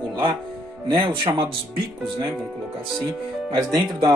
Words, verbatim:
lá, né, os chamados bicos, né, vamos colocar assim, mas dentro da